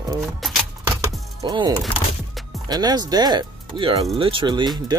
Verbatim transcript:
Uh, boom. And that's that. We are literally done.